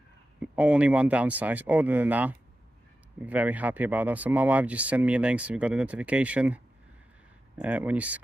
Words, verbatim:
Only one downside. Other than that, very happy about that. So my wife just sent me a link, so we got a notification uh, when you